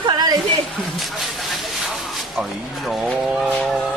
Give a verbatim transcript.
快啦，你先。哎呦！